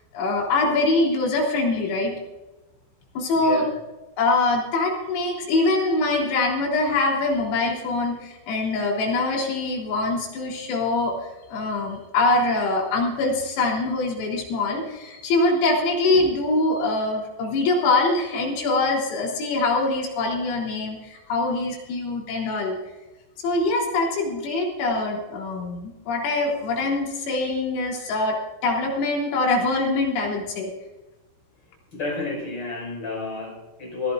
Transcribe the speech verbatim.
uh, are very user friendly, right? So uh, that makes even my grandmother have a mobile phone, and uh, whenever she wants to show um, our uh, uncle's son who is very small, she would definitely do uh, a video call and show us, uh, see how he's calling your name, how he's cute and all. So yes, that's a great. Uh, um, what I what I'm saying is uh, development or evolvement, I would say. Definitely, and uh, it was